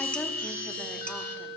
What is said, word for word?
I don't answer very often.